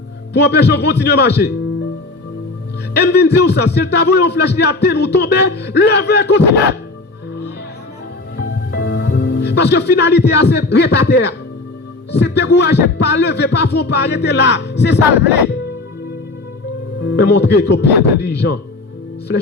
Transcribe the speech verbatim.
pour empêcher de continuer à marcher. Et me dire ça, si tu as voulu un flash à terre, nous tomber, levez, continuez. Parce que finalité, c'est rétater. C'est décourager, pas lever, pas fond, pas arrêter là. C'est ça le blé. Mais montrer que bien intelligent.